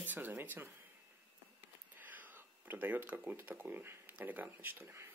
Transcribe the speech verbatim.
Заметен. Придает какую-то такую элегантность, что ли.